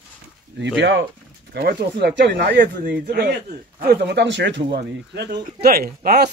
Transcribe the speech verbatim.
你不要赶快做事啊！叫你拿叶子，你这个这个怎么当学徒啊？你学徒对，然后。